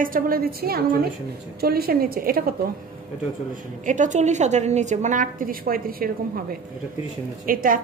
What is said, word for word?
প্রাইসটা বলে দিচ্ছি আনুমানিক চল্লিশের নিচে। এটা কত? এটা চল্লিশ এর নিচে। এটা চল্লিশ হাজারের নিচে, মানে আটত্রিশ পঁয়ত্রিশ এরকম হবে। এটা ত্রিশ এর নিচে। এটা